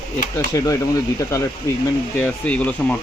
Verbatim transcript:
একটা শেড এটার মধ্যে দুইটা কালার পিগমেন্ট দেওয়া আছে। এগুলো হচ্ছে